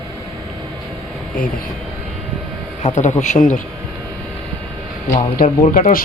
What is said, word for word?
এই দেখেন হাতাটা খুব সুন্দর। ওয়াও, এটার বোরকাটাও